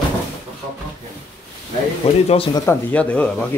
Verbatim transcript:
我你做成个蛋底下就好，无要紧。